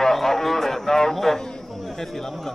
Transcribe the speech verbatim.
開始諗緊。